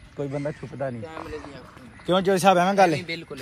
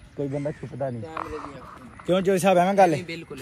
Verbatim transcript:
कोई बंदा छुपदा नहीं क्यों चोर साहब है गल बिल्कुल